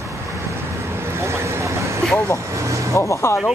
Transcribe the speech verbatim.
Oh my god. Oh my, oh my,